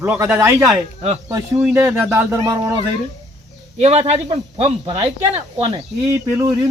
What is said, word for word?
લો કદાચ આવી જાય તો શું એને દાલ દર મારવાનો થઈ રહ્યો એ વાત સાચી પણ ફોર્મ ભરાય કે ને કોને એ પેલું